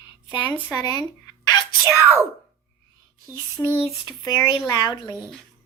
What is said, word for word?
Then sudden, achoo! He sneezed very loudly.